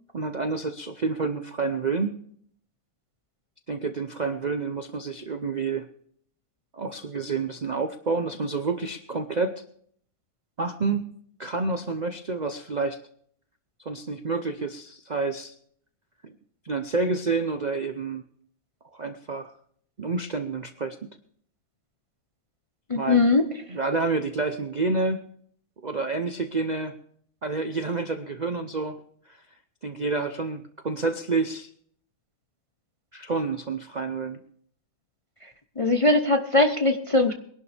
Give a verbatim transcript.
und hat einerseits auf jeden Fall einen freien Willen. Ich denke, den freien Willen, den muss man sich irgendwie auch so gesehen ein bisschen aufbauen, dass man so wirklich komplett machen kann, was man möchte, was vielleicht sonst nicht möglich ist, sei es finanziell gesehen oder eben auch einfach den Umständen entsprechend. Weil Mhm. wir alle haben ja die gleichen Gene oder ähnliche Gene. Alle, jeder Mensch hat ein Gehirn und so. Ich denke, jeder hat schon grundsätzlich schon so einen freien Willen. Also ich würde tatsächlich zum